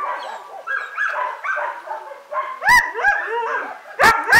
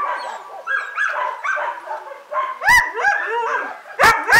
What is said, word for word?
(no speech)